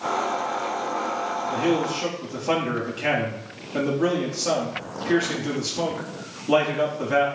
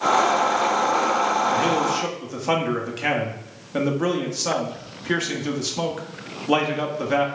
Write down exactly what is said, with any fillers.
The hills shook with the thunder of a cannon, and the brilliant sun, piercing through the smoke, lighted up the vast